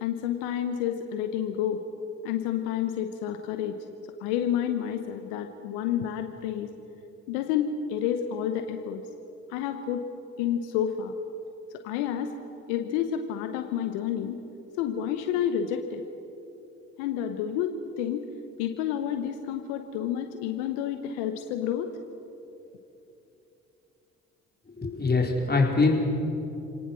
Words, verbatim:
and sometimes it's letting go, and sometimes it's uh, courage. So I remind myself that one bad phrase doesn't erase all the efforts I have put in so far. So I ask, if this is a part of my journey, so why should I reject it? And uh, do you think people avoid discomfort too much even though it helps the growth? Yes, I feel